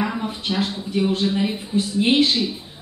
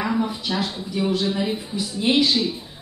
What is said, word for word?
в чашку, где уже налит вкуснейший